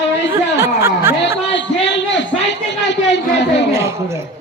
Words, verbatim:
jail में बैठ के